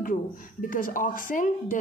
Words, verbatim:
grow because oxen does